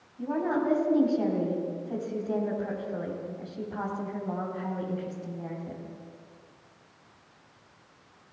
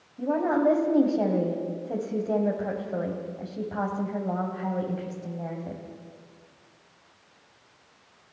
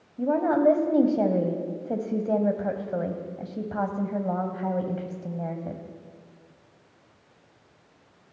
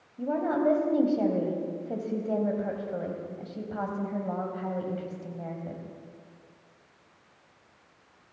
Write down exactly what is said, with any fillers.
"You are not listening, chérie," said Suzanne reproachfully, as she paused in her long, highly interesting narrative.